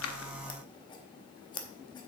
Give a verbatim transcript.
(no speech)